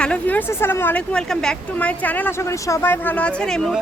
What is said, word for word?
Hello viewers, আসসালামু আলাইকুম, welcome back to my channel. আশা করি সবাই ভালো আছেন। এই